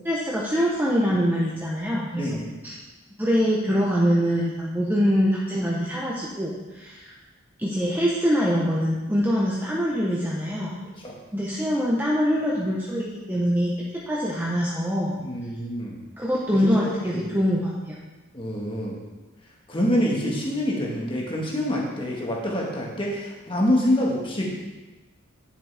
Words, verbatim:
스트레스가 수용성이라는 말이 있잖아요. 그래서 네. 물에 들어가면은 일단 모든 잡생각이 사라지고 이제 헬스나 이런 거는 운동하면서 땀을 흘리잖아요. 그쵸. 근데 수영은 땀을 흘려도 물속에 있기 때문에 찝찝하지 않아서 음. 그것도 운동할 때 되게 좋은 것 같아요. 어, 그러면 이제 신경이 되는데 그럼 수영할 때 이제 왔다 갔다 할 때 아무 생각 없이